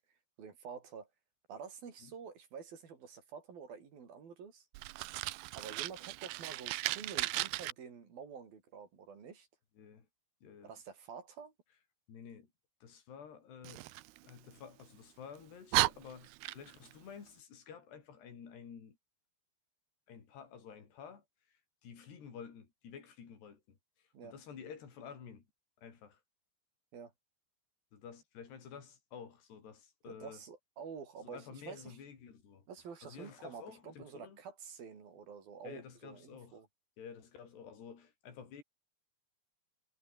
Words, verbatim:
So den Vater. War das nicht so? Ich weiß jetzt nicht, ob das der Vater war oder irgendjemand anderes. Aber jemand hat doch mal so einen Tunnel unter den Mauern gegraben, oder nicht? Ja, ja, ja. War das der Vater? Nee, nee. Das war, äh, der Fa- also das waren welche, aber vielleicht was du meinst, ist, es gab einfach ein, ein, ein Paar, also ein Paar, die fliegen wollten, die wegfliegen wollten. Und Ja, das waren die Eltern von Armin. Einfach. ja. Also das, vielleicht meinst du das auch, so dass Ja, äh, das auch, so aber ich, einfach ich weiß mehrere nicht, Wege so. was wo ich das Also ja, das mitbekommen gab's habe. Ich auch mit glaube dem in so einer Tunnel. Cutscene oder so Ja, ja, auch das so eine gab's auch. Info. Ja, ja, das gab's auch. Also einfach Wege.